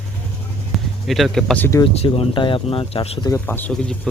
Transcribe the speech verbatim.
এটার ক্যাপাসিটি হচ্ছে ঘন্টায় আপনার চারশো থেকে পাঁচশো কেজি